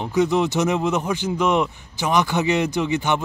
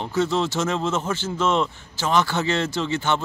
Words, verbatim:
그래도 전에보다 훨씬 더 정확하게 저기 답을